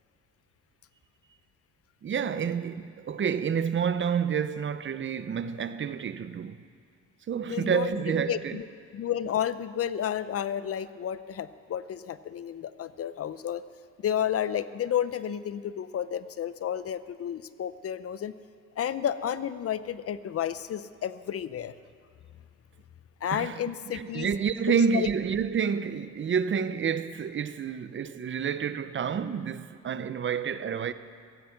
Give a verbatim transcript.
Yeah, in, okay, in a small town, there's not really much activity to do. So There's that not is the really activity active. to do, and all people are are like, what hap- what is happening in the other house, or they all are like, they don't have anything to do for themselves. All they have to do is poke their nose in, and the uninvited advices everywhere. And in You, cities, you it's think like, you, you think you think it's it's it's related to town, this uninvited advice?